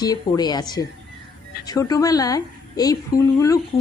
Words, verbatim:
পড়ে আছে। ছোটবেলায় এই ফুলগুলো